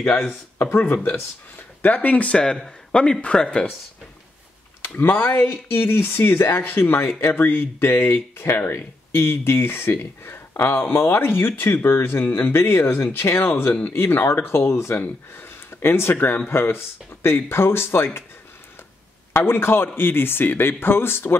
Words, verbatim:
you guys approve of this. That being said, let me preface. My E D C is actually my everyday carry. E D C. Um, a lot of YouTubers and, and videos and channels and even articles and Instagram posts, they post like, I wouldn't call it E D C. They post what